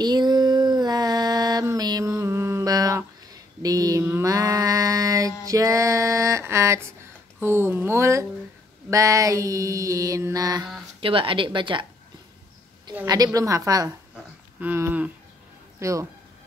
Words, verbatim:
illa mim ba'di ma ja'at humul bayyinah. Coba adik baca. Adik belum hafal. Hmm. Yuk.